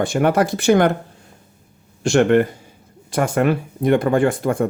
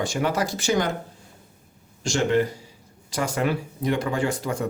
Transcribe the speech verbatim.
się na taki przymiar, żeby czasem nie doprowadziła sytuacja do